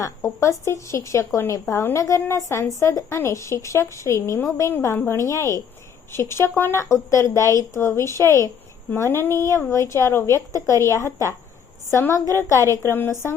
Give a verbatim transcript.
ઉપસ્થિત શિક્ષકોને ભાવનગરના સાંસદ અને શિક્ષક શ્રી નીમુબેન બાંભણિયાએ શિક્ષકોના ઉત્તરદાયિત્વ વિષયે મનનીય વિચારો વ્યક્ત કર્યા હતા. સમગ્ર કાર્યક્રમનું